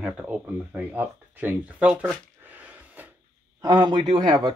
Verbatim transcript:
have to open the thing up to change the filter. Um, we do have a